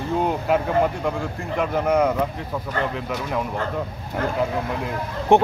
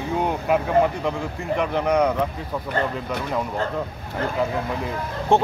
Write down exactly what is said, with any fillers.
यो कार्यक्रममा चाहिँ तपाईँको तीन चारजना राष्ट्रिय सरसफाइ अभियन्ताहरू पनि आउनुभएको छ। यो कार्यक्रम मैले